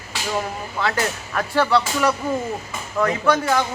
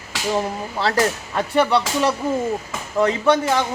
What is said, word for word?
అంటే వచ్చే భక్తులకు ఇబ్బంది కాకుండా